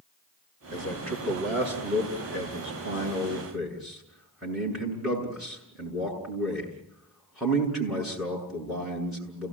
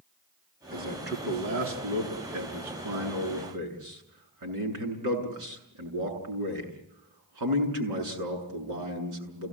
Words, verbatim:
As I took a last look at his fine old face, I named him Douglas and walked away, humming to myself the lines of the